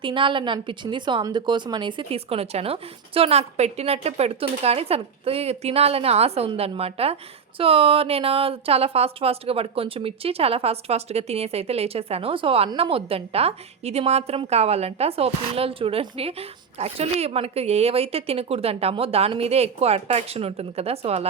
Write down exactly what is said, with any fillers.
తినాలని అనిపించింది. సో అందుకోసం అనేసి తీసుకొని వచ్చాను. సో నాకు పెట్టినట్టే పెడుతుంది కానీ తినాలని ఆశ ఉందన్నమాట. సో నేను చాలా ఫాస్ట్ ఫాస్ట్గా వాడికి కొంచెం ఇచ్చి చాలా ఫాస్ట్ ఫాస్ట్గా తినేసి అయితే లేచేసాను. సో అన్నం వద్దంట, ఇది మాత్రం కావాలంట. సో పిల్లలు చూడండి, యాక్చువల్లీ మనకు ఏవైతే తినకూడదు అంటామో దాని మీదే ఎక్కువ అట్రాక్షన్ ఉంటుంది కదా. సో అలా